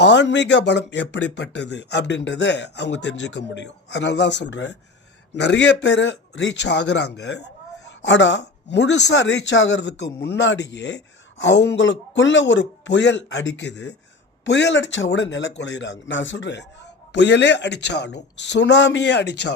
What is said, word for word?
ஆன்மீக பலம் எப்படிப்பட்டது அப்படின்றத அவங்க தெரிஞ்சுக்க முடியும். அதனால தான் சொல்கிறேன், நிறைய பேர் ரீச் ஆகுறாங்க. ஆனால் முழுசாக ரீச் ஆகிறதுக்கு முன்னாடியே அவங்களுக்குள்ள ஒரு புயல் அடிக்குது. புயல் அடித்தா கூட நில குலையிறாங்க. நான் சொல்கிறேன், புயலே அடித்தாலும் சுனாமியே அடித்தாலும்